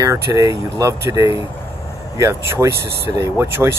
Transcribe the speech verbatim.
Today, you love today, you have choices today. What choices?